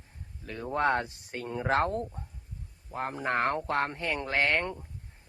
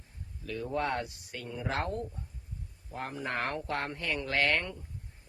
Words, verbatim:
หรือว่าสิ่งเร้าความหนาวความแห้งแล้ง